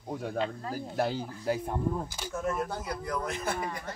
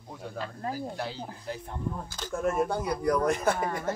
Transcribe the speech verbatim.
Ôi trời ơi, đầy đầy sẫm luôn. Tao đây giờ tao nghiệp nhiều vậy.